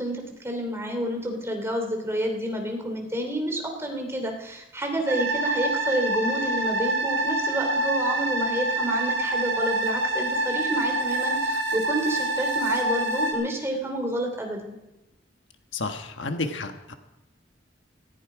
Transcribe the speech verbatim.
إن أنت بتتكلم معاه وإن أنتم بترجّعوا الذكريات دي ما بينكم من تاني، مش أكتر من كده. حاجة زي كده هيكسر الجمود اللي ما بينكم، وفي نفس الوقت هو عمره ما هيفهم عنّك حاجة غلط، بالعكس أنت صريح معاه تمامًا وكنت شفّاف معاه برضه، مش هيفهمك غلط أبدًا. صح، عندِك حق.